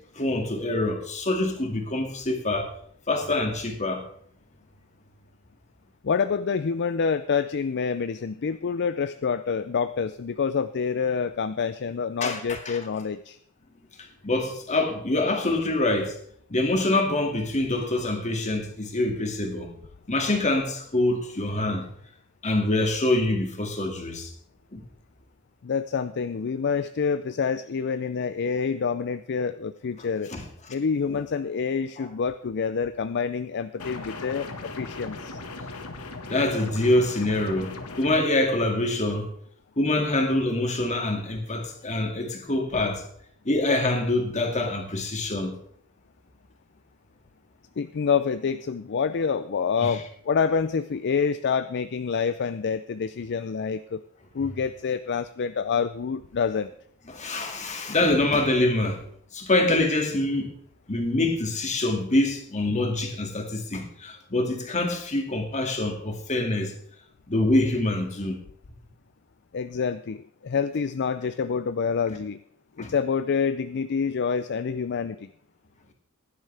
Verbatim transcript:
prone to error. Surgeries could become safer, faster, and cheaper. What about the human uh, touch in me- medicine? People uh, trust doctor, doctors because of their uh, compassion, uh, not just their knowledge. But uh, you are absolutely right. The emotional bond between doctors and patients is irreplaceable. Machine can't hold your hand and reassure you before surgeries. That's something we must uh, precise even in a AI dominant fu- future. Maybe humans and A I should work together, combining empathy with uh, efficiency. That's the ideal scenario. Human A I collaboration. Human handle emotional and empath- and ethical parts. A I handle data and precision. Speaking of ethics, what uh, uh, what happens if A I start making life and death decision like who gets a transplant or who doesn't? That's the normal dilemma. Superintelligence m- may make decisions based on logic and statistics, but it can't feel compassion or fairness the way humans do. Exactly. Health is not just about biology; it's about uh, dignity, choice, and humanity.